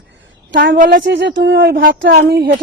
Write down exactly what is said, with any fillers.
তো আমি বলেছি যে তুমি ওই ভাতটা আমি হেঁটে